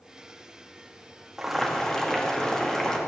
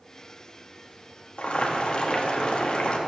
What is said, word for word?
(no speech)